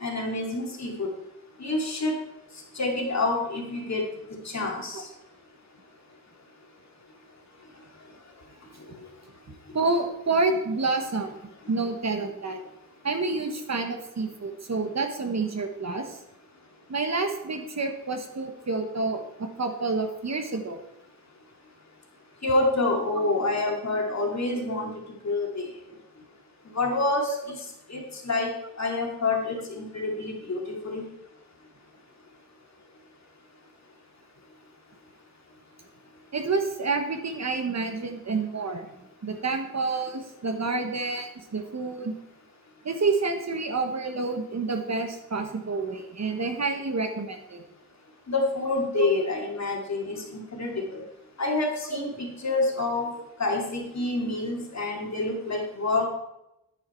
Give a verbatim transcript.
and amazing seafood. You should check it out if you get the chance. Po- Port Blossom, noted on that. I'm a huge fan of seafood, so that's a major plus. My last big trip was to Kyoto a couple of years ago. Kyoto, oh, I have heard, always wanted to go there. What was it's, it's like? I have heard it's incredibly beautiful. It was everything I imagined and more. The temples, the gardens, the food. It's a sensory overload in the best possible way, and I highly recommend it. The food there, I imagine, is incredible. I have seen pictures of kaiseki meals and they look like wow.